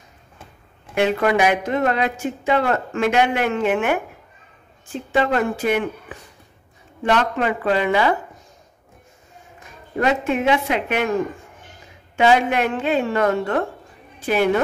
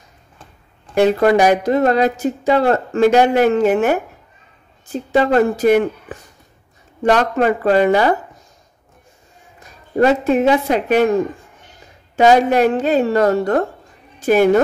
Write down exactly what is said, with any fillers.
ಎಳ್ಕೊಂಡಾಯ್ತು. ಇವಾಗ ಚಿಕ್ಕದಾಗ ಮಿಡಲ್ ಲೈನ್ಗೆ ಚಿಕ್ಕದಾಗ ಒಂದು ಚೈನ್ ಲಾಕ್ ಮಾಡ್ಕೊಳ್ಳೋಣ. ಇವಾಗ ತಿರ್ಗಾ ಸೆಕೆಂಡ್ ಥರ್ಡ್ ಲೈನ್ಗೆ ಇನ್ನೊಂದು ಚೈನು